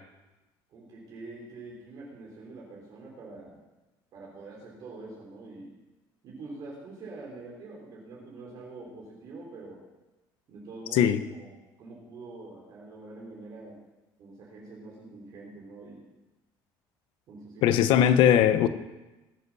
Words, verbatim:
¿Qué, qué, qué, qué imaginación de la persona para, para poder hacer todo eso, ¿no? Y, y pues la astucia negativa, porque al final pues, no es algo positivo, pero de todos modos, Sí, como, cómo pudo acá lograr engañar a las agencias más inteligentes, ¿no? Y con sus precisamente. informaciones.